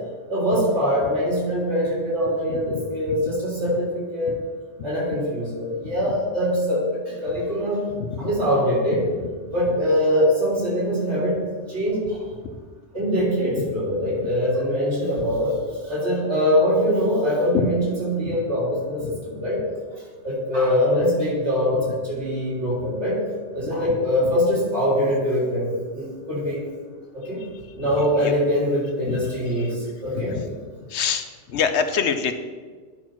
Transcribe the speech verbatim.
The worst part, many students graduate without real skills, just a certificate and a confusion. Yeah, that sub- curriculum is outdated, but uh, some syllabus haven't changed in decades, brother. Like uh, as I mentioned about, as if uh, what you know, I want to mention some real problems in the system, right? Like uh, let's break down what's actually broken, right? As in like uh, first is outdated curriculum, mm, could be okay. Now Yep. align with industry needs, okay. Yeah, absolutely.